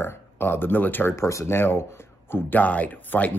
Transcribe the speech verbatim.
uh, the military personnel who died fighting